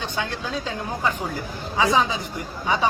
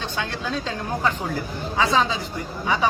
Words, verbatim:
सांगितलं नाही, त्यांनी मोकार सोडले असा अंदाज दिसतोय. आता